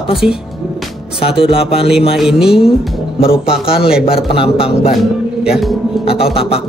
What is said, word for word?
Apa sih? seratus delapan puluh lima ini merupakan lebar penampang ban ya, atau tapak